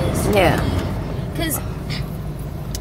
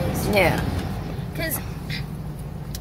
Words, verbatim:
Yeah. Because